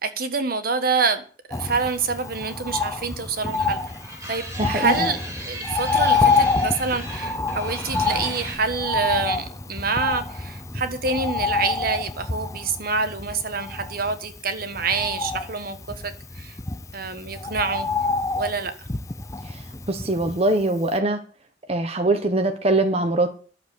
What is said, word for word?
أكيد الموضوع ده فعلًا سبب إن أنتم مش عارفين توصلوا لحل. طيب ده هل حقيقي. الفترة اللي فاتت مثلًا حاولتِ تلاقي حل مع حد تاني من العيلة، يبقى هو بيسمع له مثلًا، حد يقعد يتكلم معاه، يشرح له موقفِك، آمم، يقنعه والّا لأ؟ بُصّي والله هو أنا آآ حاولت إن أنا أتكلم مع مرات